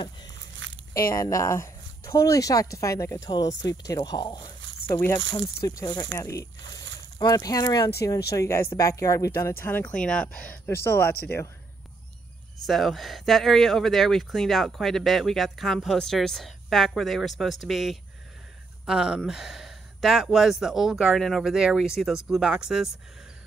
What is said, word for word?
And uh, totally shocked to find like a total sweet potato haul. So we have tons of sweet potatoes right now to eat. I'm going to pan around too and show you guys the backyard. We've done a ton of cleanup. There's still a lot to do. So that area over there, we've cleaned out quite a bit. We got the composters back where they were supposed to be. Um, that was the old garden over there where you see those blue boxes.